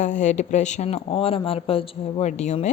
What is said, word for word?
है डिप्रेशन और हमारे पास जो है वो हड्डियों में